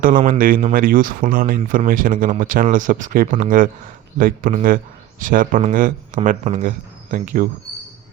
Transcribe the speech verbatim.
மட்டும் இல்லாமல் இந்த இந்த மாதிரி யூஸ்ஃபுல்லான இன்ஃபர்மேஷனுக்கு நம்ம சேனலை சப்ஸ்கிரைப் பண்ணுங்கள், லைக் பண்ணுங்கள், ஷேர் பண்ணுங்கள், கமெண்ட் பண்ணுங்கள். தேங்க்யூ.